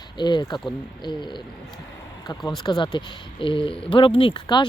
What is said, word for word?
як он, як вам сказати, виробник каже,